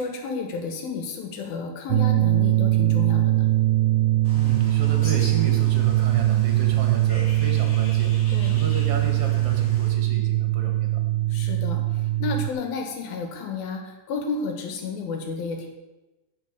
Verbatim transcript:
说创业者的心理素质和抗压能力都挺重要的呢？嗯，你说的对，心理素质和抗压能力对创业者非常关键。很多在压力下看到进步，其实已经很不容易了。是的，那除了耐心还有抗压，沟通和执行力，我觉得也挺